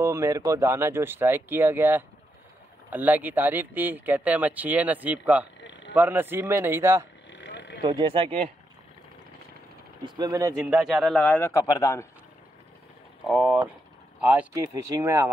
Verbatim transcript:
तो मेरे को दाना जो स्ट्राइक किया गया है, अल्लाह की तारीफ़ थी। कहते हैं मच्छी है नसीब का, पर नसीब में नहीं था। तो जैसा कि इस पर मैंने ज़िंदा चारा लगाया था कपरदान, और आज की फ़िशिंग में